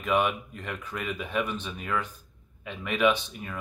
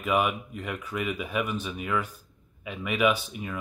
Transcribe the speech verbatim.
God, you have created the heavens and the earth and made us in your